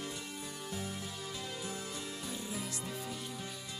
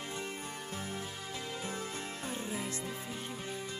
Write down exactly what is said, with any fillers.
Arresta, figlio.